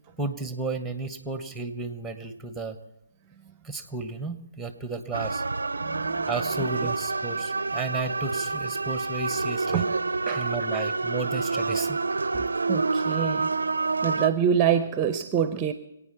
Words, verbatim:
Put this boy in any sports, he'll bring medal to the school, you know, yeah, to the class. I was so good in sports, and I took s- sports very seriously in my life, more than studies. Okay. मतलब you like uh, sport game.